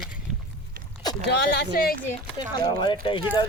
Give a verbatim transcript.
জল আছে এই যে আমাদের একটা